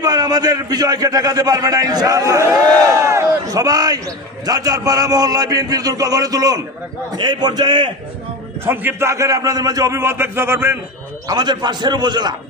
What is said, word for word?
আমাদের বিজয়কে ঠেকাতে পারবে না ইনশাআল্লাহ। সবাই যার যার পাড়া মহল্লায় বিএনপির দুর্গ গড়ে তুলুন। এই পর্যায়ে সংক্ষিপ্ত আকারে আপনাদের মাঝে অভিমত ব্যক্ত করবেন আমাদের পাশের উপজেলা